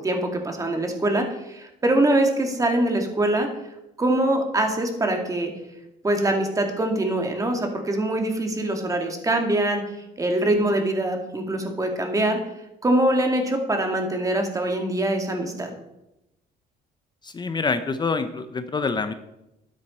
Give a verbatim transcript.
tiempo que pasaban en la escuela, pero una vez que salen de la escuela, ¿cómo haces para que pues la amistad continúe, ¿no? O sea, porque es muy difícil, los horarios cambian, el ritmo de vida incluso puede cambiar. ¿Cómo le han hecho para mantener hasta hoy en día esa amistad? Sí, mira, incluso inclu dentro del ámbito